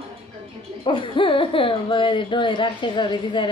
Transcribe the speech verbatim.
बघा डोळे राक्षसाचे दिसायला